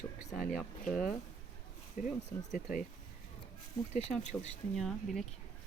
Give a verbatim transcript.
Çok güzel yaptı. Görüyor musunuz detayı? Muhteşem çalıştın ya Dilek.